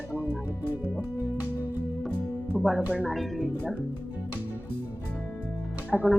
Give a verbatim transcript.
এবং নাড়ি দিয়ে দেবো, খুব ভালো করে নাড়ি দিয়ে দিলাম। এখন